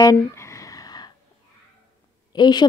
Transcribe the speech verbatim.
এইসব